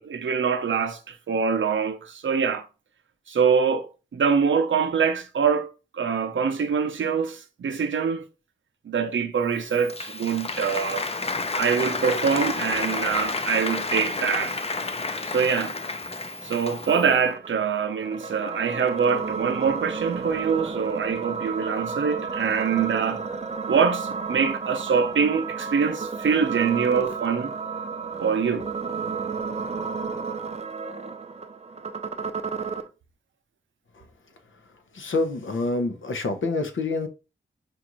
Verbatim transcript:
it will not last for long. So yeah, so the more complex or uh, consequential decision, the deeper research would uh, I would perform, and uh, I would take that. So yeah, so for that uh, means uh, I have got one more question for you. So I hope you will answer it. And uh, what's make a shopping experience feel genuine fun for you? So, um, a shopping experience